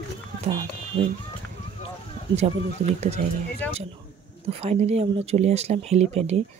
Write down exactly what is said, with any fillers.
তারপরে যাবো নতুন একটা জায়গায়। চলো, তো ফাইনালি আমরা চলে আসলাম হেলিপ্যাডে।